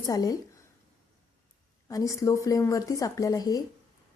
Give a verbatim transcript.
चालेल आणि स्लो फ्लेमवरतीच आपल्याला हे